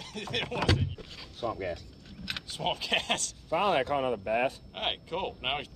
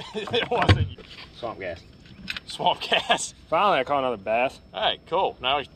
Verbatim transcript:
It wasn't. Swamp gas. Swamp gas. Finally, I caught another bass. All right, cool. Now he's